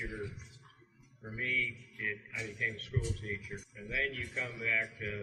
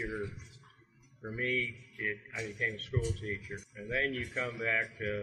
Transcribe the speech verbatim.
For me, it, I became a school teacher, and then you come back to